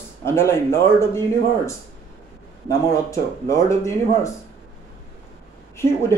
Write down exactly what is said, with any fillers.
Underline, Lord of the universe. Namor Otto, Lord of the universe. He would